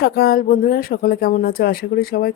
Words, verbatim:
সকাল বন্ধুরা, সকলে কেমন আছো? আশা করি সবাই